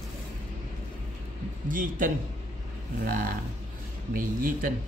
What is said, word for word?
di tinh là bị di tinh